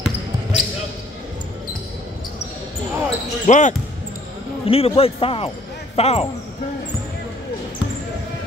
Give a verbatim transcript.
Black, you need a break. Foul. Foul.